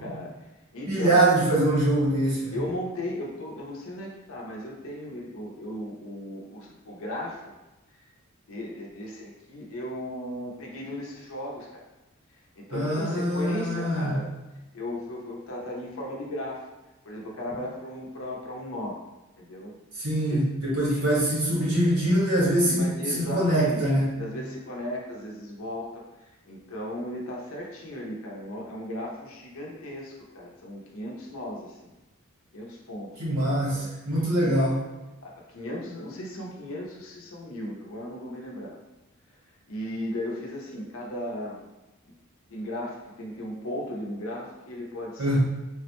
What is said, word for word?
Então, Pilhado de fazer um jogo desse, eu velho. montei, eu, tô, eu não sei onde é que tá, mas eu tenho ele- o, eu, o, o, o grafo de- de- desse aqui, eu peguei num desses jogos, cara. Então, ele na sequência, Ah, cara, eu, eu, eu trataria em forma de grafo. Por exemplo, o cara vai para um, pra, pra um nó, entendeu? Ele, sim. Depois que vai se subdividindo e às vezes vai, se, se conecta, exatamente, né? às vezes se conecta, às vezes volta. Então, ele tá certinho ali, cara. É um é um grafo gigantesco, cara. São quinhentos nós, assim, quinhentos Que pontos. massa. Muito legal. Ah, quinhentos, não sei se são quinhentos ou se são mil, agora não vou me lembrar. E daí eu fiz assim, cada tem gráfico, tem, tem um ponto ali no gráfico que ele pode ser Ah,